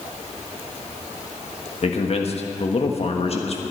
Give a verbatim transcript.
They convinced the little farmers it was